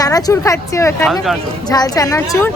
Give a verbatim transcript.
চানাচুর খাচ্ছে এখানে, ঝাল চানাচুর।